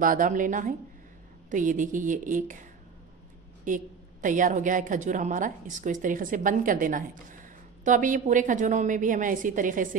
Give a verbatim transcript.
बादाम लेना है। तो ये देखिए ये एक एक तैयार हो गया है खजूर हमारा, इसको इस तरीके से बंद कर देना है। तो अभी ये पूरे खजूरों में भी हमें इसी तरीके से